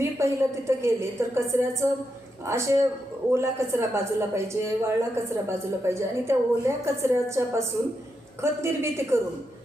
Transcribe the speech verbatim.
मी पहिलं तिथं गेले तर कचऱ्याचं असे ओला कचरा बाजूला पाहिजे, वाळला कचरा बाजूला पाहिजे आणि त्या ओल्या कचऱ्याच्या पासून खत निर्मिती करून